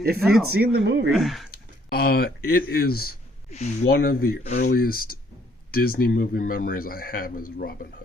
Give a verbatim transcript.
if no. you'd seen the movie. Uh, it is one of the earliest Disney movie memories I have is Robin Hood.